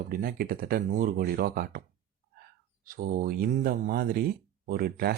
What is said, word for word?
அப்படின்னா கிட்டத்தட்ட நூறு கோடி ரூபா காட்டும். ஸோ இந்த மாதிரி ஒரு டிராஸ்டிக்